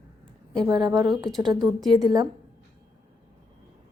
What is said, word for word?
এবার আবারও কিছুটা দুধ দিয়ে দিলাম।